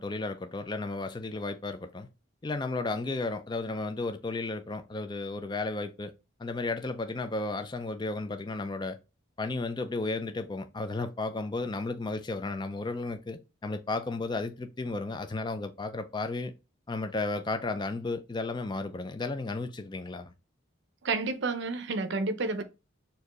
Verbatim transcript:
தொழிலா இருக்கட்டும், இல்ல நம்ம வசதிகள் வாய்ப்பா இருக்கட்டும், இல்ல நம்மளோட அங்கீகாரம். அதாவது நம்ம வந்து ஒரு தொழில்ல இருக்கிறோம். அதாவது ஒரு வேலை வாய்ப்பு. அந்த மாரி இடத்துல பார்த்தீங்கன்னா, இப்ப அரசாங்க உத்தியோகம்னு பார்த்தீங்கன்னா, நம்மளோட பணி வந்து அப்படியே உயர்ந்துட்டே போகும். அதெல்லாம் பார்க்கும்போது நம்மளுக்கு மகிழ்ச்சியா வரும். ஆனா நம்ம உறவினருக்கு நம்மள பார்க்கும்போது அது திருப்தியும் வருங்க. அதனால அவங்க பார்க்குற பார்வையும், நம்மட்ட காட்டுற அந்த அன்பு இது எல்லாமே மாறுபடுங்க. இதெல்லாம் நீங்க அனுபவிச்சிருக்கிறீங்களா? கண்டிப்பாங்க. நான் கண்டிப்பா இத பத்தி